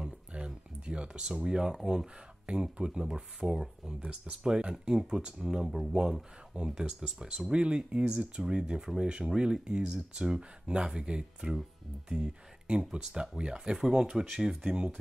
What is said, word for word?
and the other. So we are on input number four on this display and input number one on this display. So really easy to read the information, really easy to navigate through the inputs that we have. If we want to achieve the multi